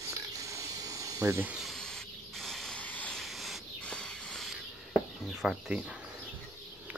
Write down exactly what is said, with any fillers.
vedi, infatti